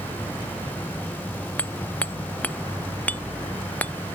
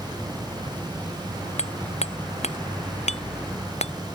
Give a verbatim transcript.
(no speech)